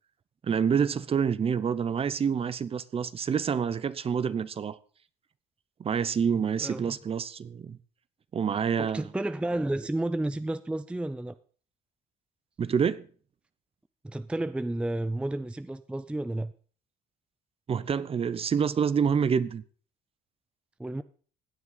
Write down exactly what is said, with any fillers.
انا امبيدد سوفت وير انجينير برضه، انا معايا سي ومعايا سي بلس بلس، بس لسه ما ذاكرتش المودرن بصراحه. معايا سي ومعايا سي بلس بلس ومعايا. بتطلب بقى السي مودرن سي بلس بلس دي ولا لا؟ بتقول ايه؟ بتطلب المودرن سي بلس بلس دي ولا لا؟ مهتم. السي بلس بلس دي مهمه جدا. والم...